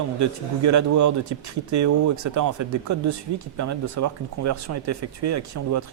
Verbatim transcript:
de type Google AdWords, de type Criteo, et cetera. En fait, des codes de suivi qui permettent de savoir qu'une conversion est effectuée, à qui on doit attribuer